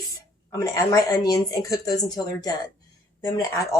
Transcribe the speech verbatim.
I'm going to add my onions and cook those until they're done. Then I'm going to add all